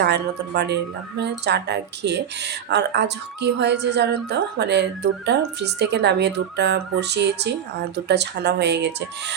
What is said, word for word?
চায়ের মতন বানিয়ে নিলাম। মানে চাটা খেয়ে আর আজ কি হয়েছে জানেন তো, মানে দুধটা ফ্রিজ থেকে নামিয়ে দুধটা বসিয়েছি আর দুধটা ছানা হয়ে গেছে।